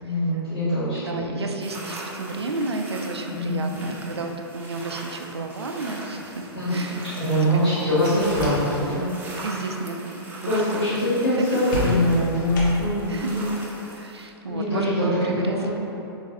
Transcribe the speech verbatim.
Мгм. И это очень Да, и если если действительно беременна, это это очень приятно. Когда вот у меня в бассейне ещё была ванна, Ой, мочи, у вас нет ванны? и здесь нет. Вот, можно было погреться.